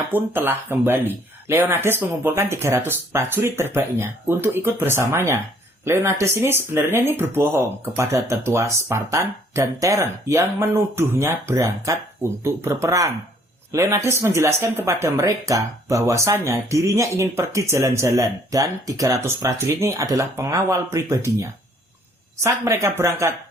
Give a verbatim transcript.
pun telah kembali. Leonidas mengumpulkan tiga ratus prajurit terbaiknya untuk ikut bersamanya. Leonidas ini sebenarnya ini berbohong kepada tetua Spartan dan Teren yang menuduhnya berangkat untuk berperang. Leonidas menjelaskan kepada mereka bahwasannya dirinya ingin pergi jalan-jalan dan tiga ratus prajurit ini adalah pengawal pribadinya. Saat mereka berangkat